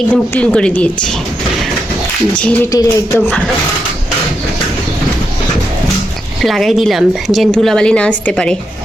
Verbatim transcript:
একদম ক্লিন করে দিয়েছি, ঝেড়ে টেরে একদম লাগাই দিলাম যেন ধুলাবালি না আসতে পারে।